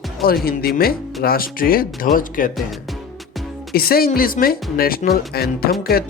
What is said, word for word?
और हिंदी में राष्ट्रीय ध्वज कहते हैं। इसे इंग्लिश में नेशनल एंथम कहते